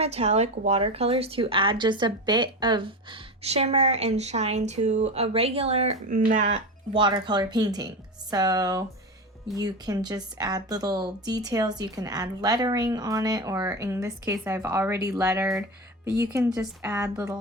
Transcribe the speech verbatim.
metallic watercolors to add just a bit of shimmer and shine to a regular matte watercolor painting. So you can just add little details, you can add lettering on it, or in this case I've already lettered, but you can just add little